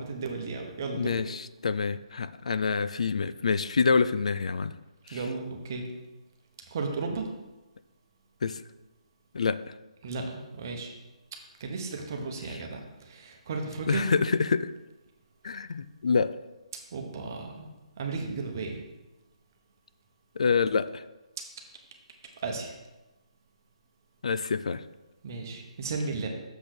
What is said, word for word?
الدول دي قوي، يلا بينا. ماشي تمام، ه- انا في م- ماشي في دولة في دماغي يا معلم. يلا اوكي. قارة اوروبا؟ بس لا. لا ماشي. كان نفسي تختار روسيا يا جدع. قارة افريقيا؟ لا. اوبا. امريكا الجنوبية؟ أه لا. اسيا؟ اسيا فعلا. ماشي، نسمي الله.